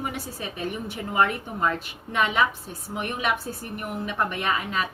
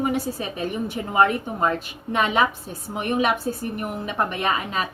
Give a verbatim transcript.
mo na si settle yung January to March na lapses mo. Yung lapses yun yung napabayaan natin